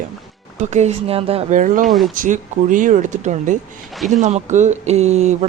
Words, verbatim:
ഇപ്പോൾ കേസ് ഞാൻ എന്താ വെള്ളം ഒഴിച്ച് കുഴിയും എടുത്തിട്ടുണ്ട്. ഇനി നമുക്ക് ഇവിടെ